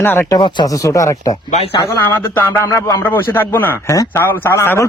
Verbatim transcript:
আরেকটা বাচ্চা আছে ছোট আরেকটা ভাই ছাগল আমাদের তো আমরা আমরা আমরা বসে থাকবো না হ্যাঁ ছাগল ছাগল